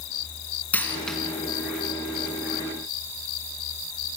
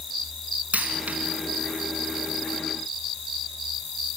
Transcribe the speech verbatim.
(no speech)